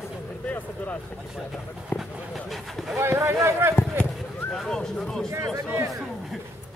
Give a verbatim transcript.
Давай, играй, играй, играй! Хорош, хорош, хорош.